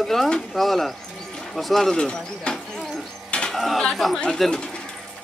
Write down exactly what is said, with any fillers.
రావాలా వస్తుందంటదు అర్జెంట్